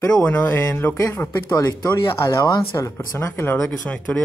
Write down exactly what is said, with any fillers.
Pero bueno, en lo que es respecto a la historia, al avance, a los personajes, la verdad que es una historia